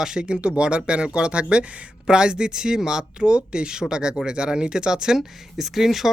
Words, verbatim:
পাশে কিন্তু border panel করা থাকবে। প্রাইস দিচ্ছি মাত্র তেইশশো টাকা করে। যারা নিতে চাচ্ছেন স্ক্রিনশট